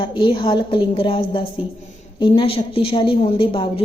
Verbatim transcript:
ਇਹ ਹਾਲ ਕਲਿੰਗਰਾਜ ਦਾ ਸੀ। ਇੰਨਾ ਸ਼ਕਤੀਸ਼ਾਲੀ ਹੋਣ ਦੇ ਬਾਵਜੂਦ